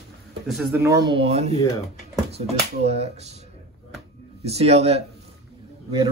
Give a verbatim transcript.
This is the normal one. Yeah. So just relax. You see how that, we had a